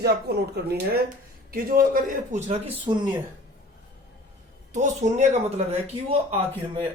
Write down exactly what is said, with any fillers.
आपको नोट करनी है कि जो अगर ये पूछ रहा कि शून्य, तो शून्य का मतलब है कि वो आखिर में